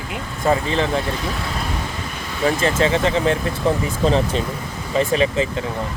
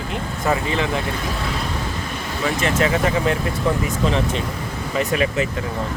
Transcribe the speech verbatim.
Sir dealer దగ్గరికి మంచిగా చెక్క చెక్క మెరిపించుకొని తీసుకొని వచ్చిండు. పైసలు ఎక్కువ ఇస్తారు.